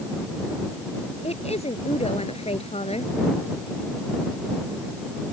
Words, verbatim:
It isn't Udo, I'm afraid, Father.